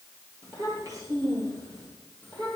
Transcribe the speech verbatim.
Puppy.